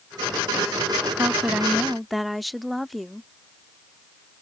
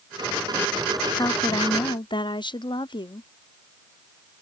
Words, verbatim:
How could I know that I should love you?